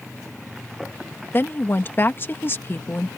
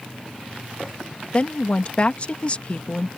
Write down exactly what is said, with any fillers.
Then he went back to his people and